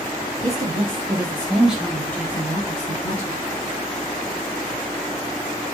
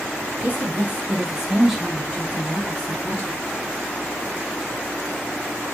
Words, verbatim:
This is the Spanish language is an